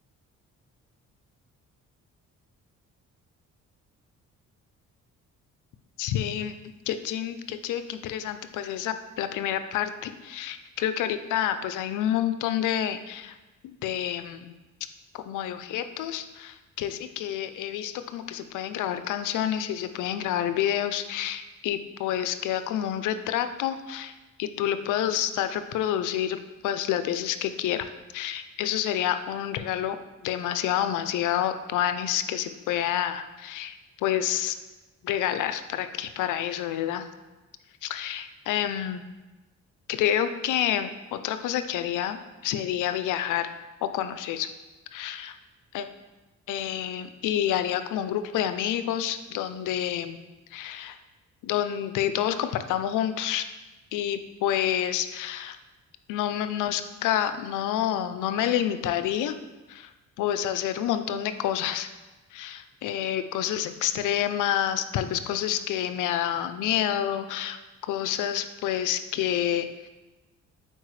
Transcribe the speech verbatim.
Sí, qué chin, qué chido, qué interesante, pues esa, la primera parte. Creo que ahorita pues hay un montón de, de mm, como de objetos que sí, que he visto como que se pueden grabar canciones y se pueden grabar videos y pues queda como un retrato y tú lo puedes dar reproducir pues las veces que quieras. Eso sería un regalo demasiado, demasiado tuanis que se pueda pues regalar para que para eso, ¿verdad? Em, Creo que otra cosa que haría sería viajar o conocer. Eh, eh, y haría como un grupo de amigos donde, donde todos compartamos juntos. Y pues no, me- nos ca- no, no me limitaría pues a hacer un montón de cosas. Eh, cosas extremas, tal vez cosas que me dan miedo, cosas pues que